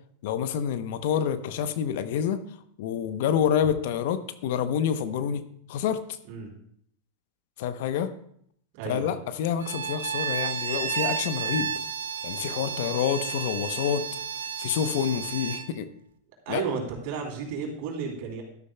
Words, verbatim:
لو مثلا المطار كشفني بالاجهزه وجروا ورايا بالطيارات وضربوني وفجروني، خسرت. امم. فاهم حاجه؟ ايوه. فلا فيها مكسب وفيها خساره يعني، وفيها اكشن رهيب. يعني في حوار طيارات، في غواصات، في سفن، وفي ايوه، ما لا. انت بتلعب جي تي ايه بكل امكانيات.